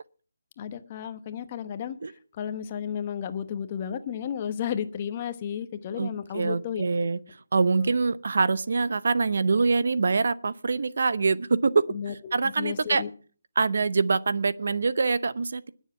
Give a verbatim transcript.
Ada Kak, makanya kadang-kadang kalau misalnya memang nggak butuh-butuh banget mendingan nggak usah diterima sih, kecuali memang Oke kamu butuh oke. ya, Oh gitu. mungkin harusnya Kakak nanya dulu ya, "Ini bayar apa free nih Kak?" Gitu. Bener Karena bener, kan iya itu sih. kayak ada jebakan Batman juga ya Kak, maksudnya ti